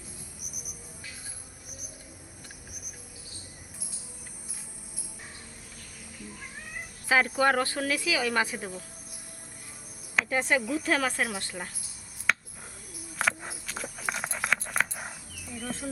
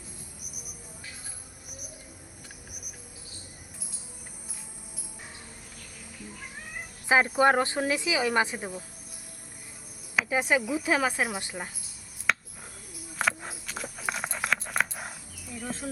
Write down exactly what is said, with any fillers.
চার কোয়া রসুন নিয়েছি, ওই মাছে দেবো। এটা হচ্ছে গুথে মাছের মশলা। রসুন